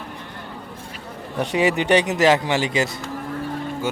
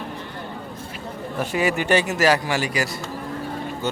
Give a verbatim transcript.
দর্শক এই দুইটাই কিন্তু এক মালিকের